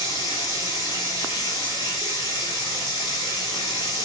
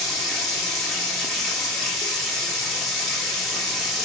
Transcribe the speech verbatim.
(no speech)